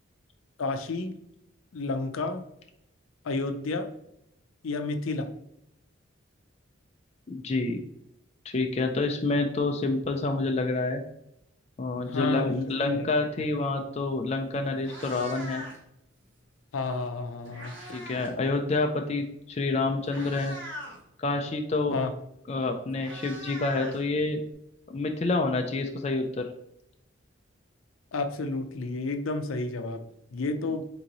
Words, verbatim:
काशी, लंका, अयोध्या या मिथिला? जी ठीक है, तो इसमें तो सिंपल सा मुझे लग रहा है। अ, जो हाँ लंक बिल्कुल। लंका थी वहाँ तो लंका नरेश तो रावण है। हाँ हाँ हाँ हाँ ठीक है, अयोध्यापति श्री रामचंद्र है। काशी तो हाँ हाँ। अ, अपने शिव जी का है, तो ये मिथिला होना चाहिए इसका सही उत्तर। एब्सोल्युटली एकदम सही जवाब। ये तो